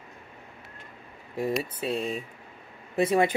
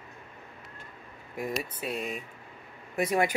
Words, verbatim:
Bootsy. Bootsy, want